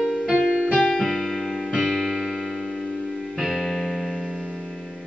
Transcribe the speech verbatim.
(no speech)